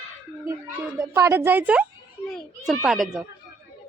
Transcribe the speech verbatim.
पाड्यात जायचं चल पाड्यात जाऊ.